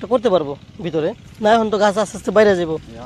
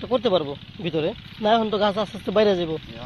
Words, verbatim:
করতে পারবো ভিতরে, না এখন তো গাছ আস্তে আস্তে বাইরে যাবো।